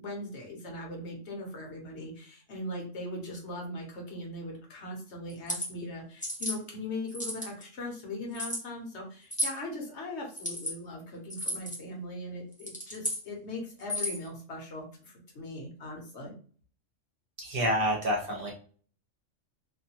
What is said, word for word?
Wednesdays, and I would make dinner for everybody, and like they would just love my cooking, and they would constantly ask me to, you know, can you make a little bit extra so we can have some? So yeah, I just I absolutely love cooking for my family, and it it just it makes every meal special to, for, to me, honestly. Yeah, definitely.